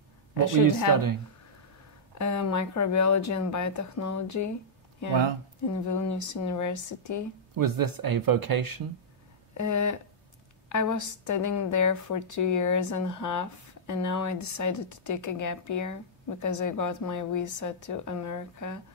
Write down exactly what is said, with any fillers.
What I were you studying? Uh, microbiology and biotechnology. Yeah, wow. In Vilnius University. Was this a vocation? Uh, I was studying there for two years and a half, and now I decided to take a gap year because I got my visa to America.